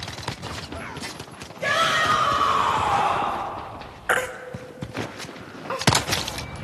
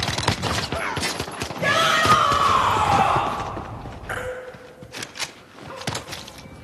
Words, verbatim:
(no speech)